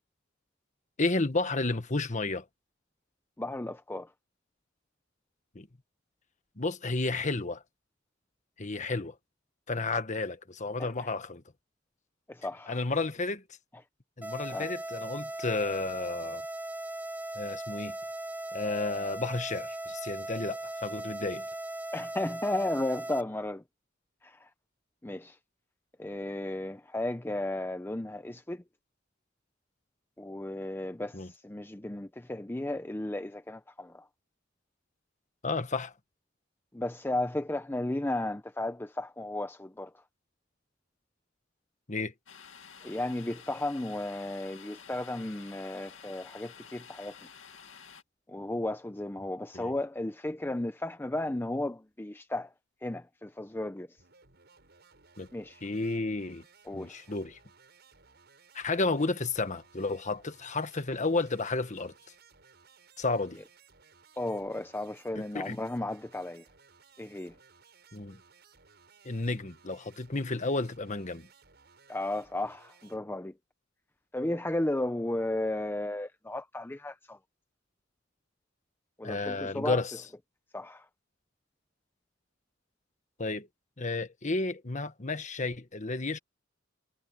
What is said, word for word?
ايه البحر اللي ما فيهوش ميه؟ بحر الافكار. بص، هي حلوه، هي حلوه، فانا هعديها لك، بس هو عامه البحر على الخريطه. انا صح. المره اللي فاتت المره اللي اه. فاتت انا قلت آه آه اسمه ايه، آه بحر الشعر، بس يعني اتقال لي لا، فكنت متضايق. غيرتها المرة دي. ماشي. إيه حاجة لونها اسود مم. وبس مش بننتفع بيها الا اذا كانت حمراء. اه، الفحم. بس على فكرة احنا لينا انتفاعات بالفحم وهو اسود برضه. ليه؟ يعني بيتطحن وبيستخدم آه، في حاجات كتير في حياتنا وهو اسود زي ما هو. بس هو مم. الفكرة من الفحم بقى ان هو بيشتعل هنا في الفزورة دي بس. ماشي. اوكي، قول. ماشي، دوري. حاجه موجوده في السماء، ولو حطيت حرف في الاول تبقى حاجه في الارض. صعبه دي. اه صعبة شوية لان عمرها ما عدت عليا. ايه هي؟ مم. النجم، لو حطيت مين في الاول تبقى منجم. اه صح، برافو عليك. طب ايه الحاجة اللي لو آه، ضغطت عليها تصوت ولو شلت آه صبعك الجرس. تسكت؟ صح. طيب، آه ايه ما, ما الشيء الذي